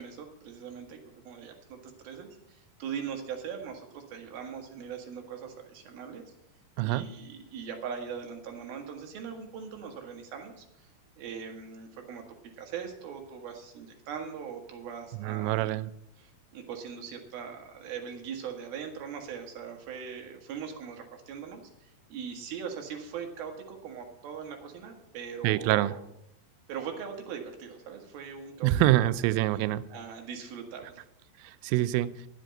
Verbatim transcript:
eso, precisamente, creo que como ya no te estreses, tú dinos qué hacer, nosotros te ayudamos en ir haciendo cosas adicionales y, y ya para ir adelantando, ¿no? Entonces, si en algún punto nos organizamos, eh, fue como tú picas esto, tú vas inyectando, o tú vas mm, órale. cociendo cierta, el guiso de adentro, no sé, o sea, fue, fuimos como repartiéndonos, y sí, o sea, sí fue caótico como todo en la cocina, pero... Sí, claro. Pero fue caótico divertido, ¿sabes? Fue un caótico sí, sí, me imagino. A disfrutar. Sí, sí, sí.